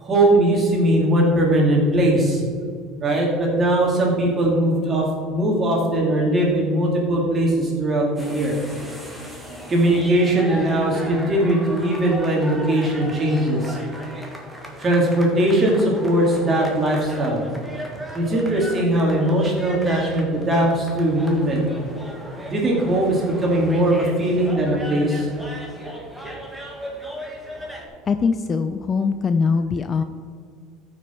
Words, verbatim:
home used to mean one permanent place, right? But now some people moved off, move often or live in multiple places throughout the year. Communication allows continuity even when location changes. Transportation supports that lifestyle. It's interesting how emotional attachment adapts to movement. Do you think home is becoming more of a feeling than a place? I think so. Home can now be a